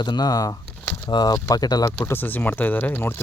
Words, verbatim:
ಅದನ್ನು ಪಾಕೆಟಲ್ಲಿ ಹಾಕ್ಬಿಟ್ಟು ಸಸಿ ಮಾಡ್ತಾಯಿದ್ದಾರೆ ನೋಡ್ತೀವಿ.